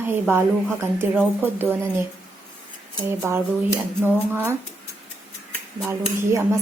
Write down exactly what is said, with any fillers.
hei balu kha kan ti ro phot don ani hei balu hi an hnawng a balu hi ama